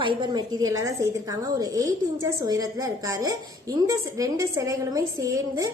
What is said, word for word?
Fibre மெட்டீரியலாக தான் செய்திருக்காங்க. ஒரு எயிட் இன்ச்சஸ் உயரத்தில் இருக்காரு. இந்த ரெண்டு சிலைகளுமே சேர்ந்து